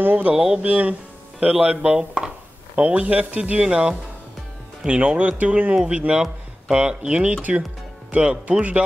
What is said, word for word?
Remove the low beam headlight bulb. All we have to do now, in order to remove it now, uh, you need to uh, push down